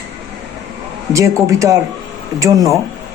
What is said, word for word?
যে কবিতার জন্য